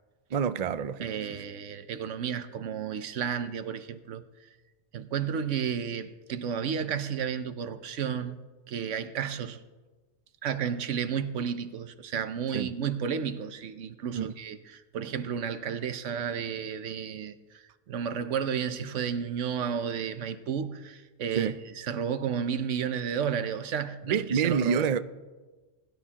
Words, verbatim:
Bueno, claro, lógico, sí, sí. Eh, economías como Islandia, por ejemplo, encuentro que, que todavía acá sigue habiendo corrupción, que hay casos acá en Chile muy políticos, o sea, muy, Sí. muy polémicos, e incluso Mm. que, por ejemplo, una alcaldesa de, de- no me recuerdo bien si fue de Ñuñoa o de Maipú, eh, Sí. se robó como mil millones de dólares, o sea, no es Mil, que se mil lo millones. robó.